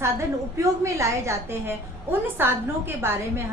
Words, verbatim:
साधन उपयोग में लाए जाते हैं उन साधनों के बारे में